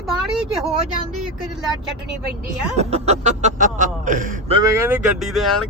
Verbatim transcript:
ਬਾੜੀ ਚ ਹੋ ਜਾਂਦੀ ਇੱਕ ਲੱਟ ਛੱਡਣੀ ਪੈਂਦੀ ਆ ਬੇਬੇ ਕਹਿੰਦੀ ਗੱਡੀ ਤੇ ਆਣ